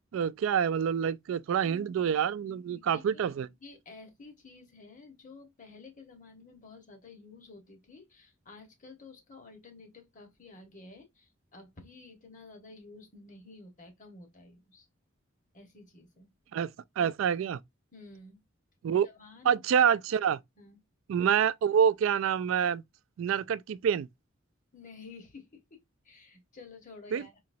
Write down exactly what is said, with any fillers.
अ, क्या है मतलब, लाइक थोड़ा हिंट दो यार, मतलब ये काफी मतलब टफ है। ये ऐसी चीज है जो पहले के जमाने में बहुत ज्यादा यूज होती थी। आजकल तो उसका ऑल्टरनेटिव काफी आ गया है। अभी इतना ज्यादा यूज नहीं होता है, कम होता है यूज। ऐसी चीज है। ऐसा ऐसा है क्या? हम्म। वो, जवान। अच्छा अच्छा, हाँ। मैं वो क्या नाम है, नरकट की पेन। नहीं। चलो छोड़ो फिर? यार।